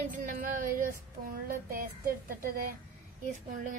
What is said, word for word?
നമ്മൾ ഒരു സ്പൂണിൽ പേസ്റ്റ് എടുത്തിട്ട് ഈ സ്പൂണിൽ